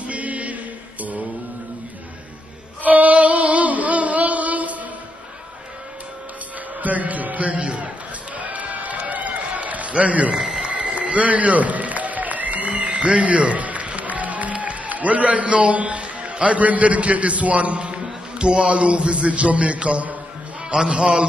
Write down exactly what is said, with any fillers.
Oh, thank you, thank you, thank you, thank you, thank you. Well, right now, I'm going to dedicate this one to all who visit Jamaica and all